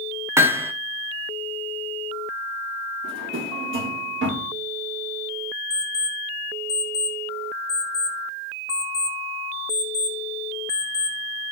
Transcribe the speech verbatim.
(no speech)